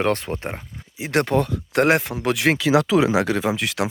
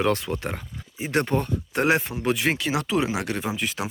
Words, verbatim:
rosło teraz. Idę po telefon, bo dźwięki natury nagrywam gdzieś tam